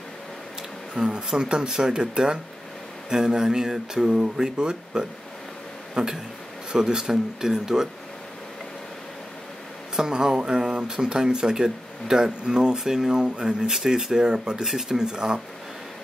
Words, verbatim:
Uh, sometimes I get that and I needed to reboot, but okay, so this time didn't do it. Somehow um, sometimes I get that no signal and it stays there but the system is up.